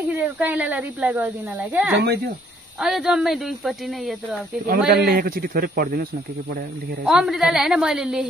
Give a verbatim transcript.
लेखिदिएको काइलालाई reply गर्दिनलाई क्या जम्मै थियो अयो जम्मै दुईपट्टि नै यत्रो अब के के मैले लेखेको चिठी थोरै पढ्दिनुस् न के के पढाए लेखेर अमृताले हैन मैले लेखे